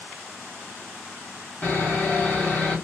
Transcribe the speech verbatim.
(no speech)